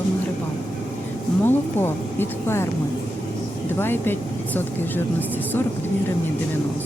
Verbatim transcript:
грибам. Молоко від ферми два і п'ять відсотка жирності сорок дві гривні дев'яносто.